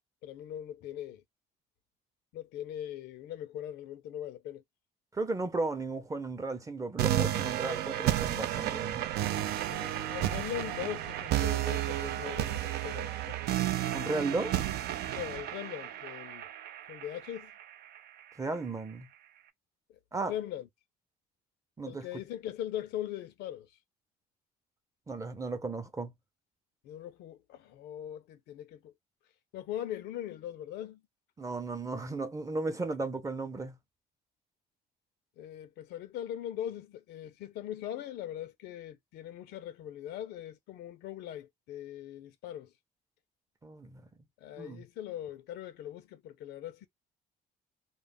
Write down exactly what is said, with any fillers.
para mí no, no tiene, no tiene una mejora, realmente no vale la pena. Creo que no he probado ningún juego en Unreal cinco, pero en Unreal cuatro es bastante bien. ¿Unreal dos? No, Realman, con, con D H. Realman. Ah. Remnant. No te que dicen que es el Dark Souls de disparos. No lo, no lo conozco. No lo juego. Oh, te tiene que. No juegan ni el uno ni el dos, ¿verdad? No, no, no, no, no me suena tampoco el nombre. Eh, pues ahorita el Remnant dos está, eh, sí está muy suave, la verdad es que tiene mucha rejugabilidad, es como un roguelike de disparos. Roguelike. Ahí hmm. se lo encargo de que lo busque porque la verdad sí